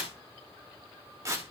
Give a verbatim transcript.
(no speech)